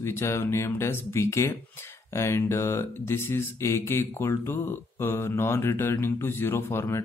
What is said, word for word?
which I have named as B K, and uh, this is A K equal to uh, non-returning to zero format